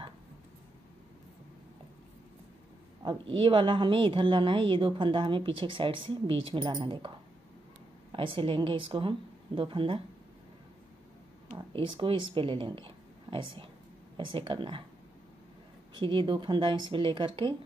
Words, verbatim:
अब ये वाला हमें इधर लाना है, ये दो फंदा हमें पीछे की साइड से बीच में लाना। देखो ऐसे लेंगे इसको हम दो फंदा, इसको इस पे ले लेंगे, ऐसे ऐसे करना है। फिर ये दो फंदा इसमें लेकर के